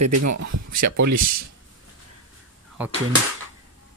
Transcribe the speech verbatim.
Kita tengok siap polish. Okey ni.